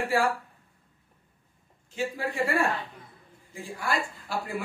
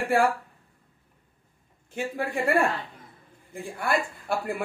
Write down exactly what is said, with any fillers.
आप खेत में कहते हैं ना, लेकिन आज अपने